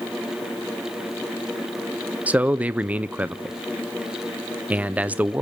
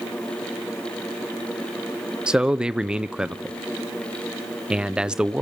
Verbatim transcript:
So they remain equivocal. And as the world